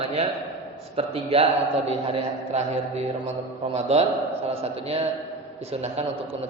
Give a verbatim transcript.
namanya sepertiga atau di hari terakhir di Ramadan, salah satunya disunahkan untuk kunut